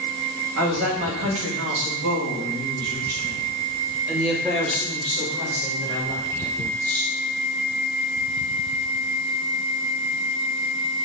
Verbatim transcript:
I was at my country house in Bow when the news reached me, and the affair seemed so pressing that I left at once.